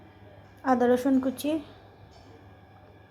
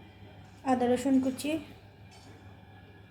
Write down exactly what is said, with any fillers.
আদা রসুন কুচি,